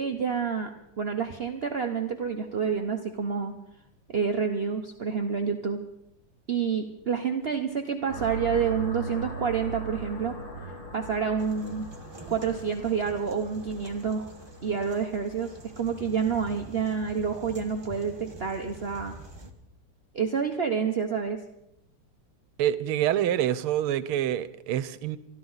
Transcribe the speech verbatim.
Ella, bueno, la gente realmente, porque yo estuve viendo así como eh, reviews, por ejemplo, en YouTube, y la gente dice que pasar ya de un doscientos cuarenta, por ejemplo, pasar a un cuatrocientos y algo, o un quinientos y algo de hercios, es como que ya no hay, ya el ojo ya no puede detectar esa, esa diferencia, ¿sabes? Eh, llegué a leer eso de que es in-